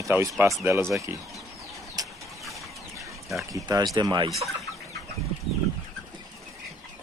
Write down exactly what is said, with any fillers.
Tá o espaço delas aqui. Aqui tá as demais.